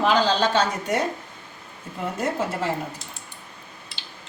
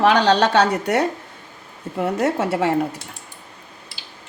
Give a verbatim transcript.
வாழை நல்லா காஞ்சிட்டு இப்போ வந்து கொஞ்சமாக எண்ணெய் ஊற்றிக்கலாம்.